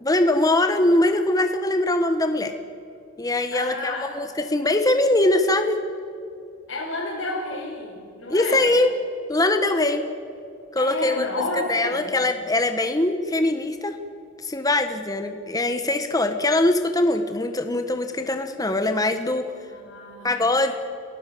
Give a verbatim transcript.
Vou lembrar, uma hora, no meio da conversa, eu vou lembrar o nome da mulher. E aí ela quer uma música assim, bem feminina, sabe? É Lana Del Rey. Isso aí, Lana Del Rey. Coloquei uma música dela, que ela é, ela é bem feminista. Sim, vai, Diana. E aí você escolhe. Que ela não escuta muito, muito, muita música internacional. Ela é mais do pagode,